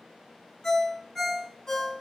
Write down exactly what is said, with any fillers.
(no speech)